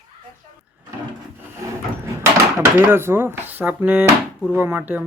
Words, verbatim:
ભેરસ સાપને પૂરવા માટે